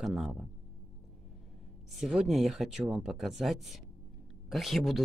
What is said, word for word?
канала. Сегодня я хочу вам показать, как я буду